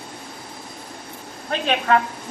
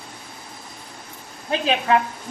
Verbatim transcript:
ไม่เจ็บครับ